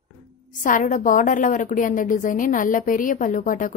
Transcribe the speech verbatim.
சாரியோட பார்டர்ல வரக்கூடிய அந்த டிசைனே நல்ல பெரிய பல்லு பாட்டா